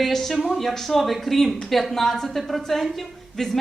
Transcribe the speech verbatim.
Якщо ви крім п'ятнадцяти відсотків візьмете